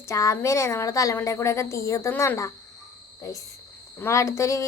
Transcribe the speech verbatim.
ചാമ്പ്യനെ നമ്മുടെ തലമുണ്ടേ കൂടെ ഒക്കെ തീർത്തുന്നുണ്ടാ ഗൈസ്. നമ്മളടുത്തൊരു